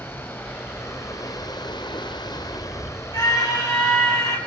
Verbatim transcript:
(no speech)